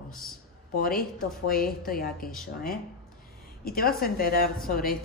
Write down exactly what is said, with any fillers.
Por esto fue esto y aquello, ¿eh? Y te vas a enterar sobre esto